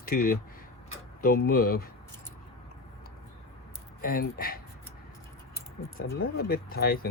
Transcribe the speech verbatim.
to don't move. And it's a little bit tight